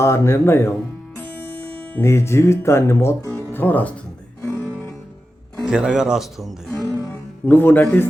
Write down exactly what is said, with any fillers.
ఆ నిర్ణయం నీ జీవితాన్ని మొత్తం రాస్తుంది, తిరగ రాస్తుంది. నువ్వు నటిస్తే